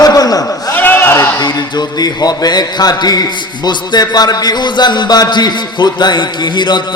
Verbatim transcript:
আরে দিল যদি হবে খাঁটি বুঝতে পারবি উজান বাটি কোথায় কি